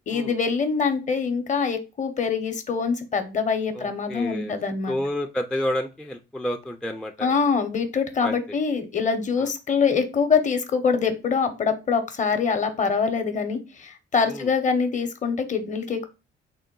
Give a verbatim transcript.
ఇది హ్మ్. వెళ్ళిందంటే ఇంకా ఎక్కువ పెరిగి స్టోన్స్ పెద్దవయ్యే ఓకే. ప్రమాదం ఉంటదనమాట. స్టోన్ పెద్దగా అవ్వడానికి హెల్ప్‌ఫుల్ అవుతుంటాయన్నమాట. ఆ! బీట్రూట్ అంటే కాబట్టి ఇలా ఆ! జ్యూస్‌కులు ఎక్కువగా తీసుకోకూడదు. ఎప్పుడో అప్పుడప్పుడు ఒకసారి అలా పర్వాలేదు గానీ, హ్మ్. తరచుగా గానీ తీసుకుంటే కిడ్నీలకి